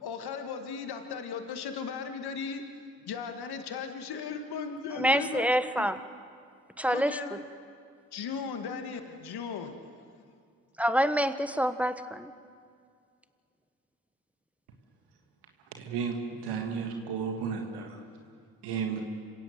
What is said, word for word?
آخر بازی دفتر یادداشتتو برمی‌داری گردنت کج میشه. عرفان جان مرسی عرفان. چالش بود جون. دنی جون آقای مهدی صحبت کنید. ببین دنیل قربونت برم، امر